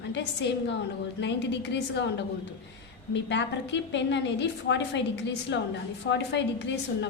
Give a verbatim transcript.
అంటే సేమ్గా ఉండకూడదు, నైంటీ డిగ్రీస్గా ఉండకూడదు. మీ పేపర్కి పెన్ అనేది ఫార్టీ ఫైవ్ డిగ్రీస్లో ఉండాలి. ఫార్టీ ఫైవ్ డిగ్రీస్ ఉన్న